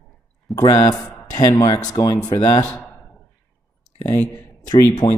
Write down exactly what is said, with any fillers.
graph, ten marks going for that. Okay, three point